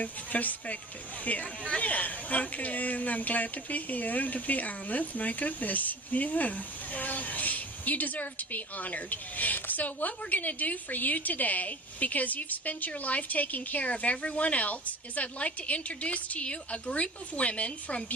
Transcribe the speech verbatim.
Perspective, yeah. yeah. Okay, and I'm glad to be here, to be honored. My goodness, yeah. Well, you deserve to be honored. So what we're going to do for you today, because you've spent your life taking care of everyone else, is I'd like to introduce to you a group of women from